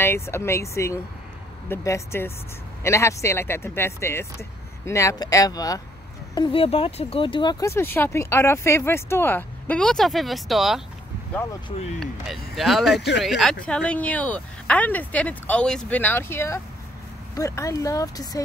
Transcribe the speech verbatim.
Nice, amazing, the bestest, and I have to say it like that, the bestest nap ever. And we're about to go do our Christmas shopping at our favorite store. Baby, what's our favorite store? Dollar Tree. Dollar Tree. I'm telling you, I understand it's always been out here, but I love to say